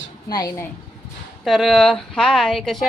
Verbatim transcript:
नाही नाही तर हा आहे कशा